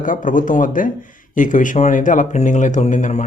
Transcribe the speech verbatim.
ప్రభుత్వం వద్దే ఈ విషయం అనేది అలా పెండింగ్లో అయితే ఉండిందన్నమాట.